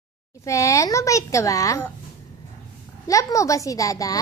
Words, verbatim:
Stephen, mabait ka ba? Love mo ba si Dada?